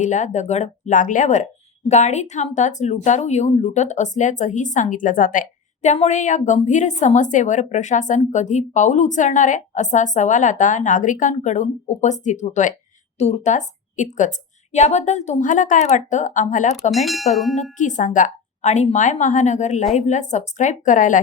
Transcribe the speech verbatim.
गाडीला दगड लागल्यावर गाडी थांबताच लुटारू येऊन लुटत असल्याचंही सांगितलं जात आहे। त्यामुळे या गंभीर समस्येवर प्रशासन कधी पाऊल उचलणार आहे असा सवाल आता नागरिकांकडून उपस्थित होतोय। तूर्तास इतकंच। याबद्दल तुम्हाला काय वाटतं आम्हाला कमेंट करून नक्की सांगा आणि माय महानगर लाईव्हला सबस्क्राईब करायला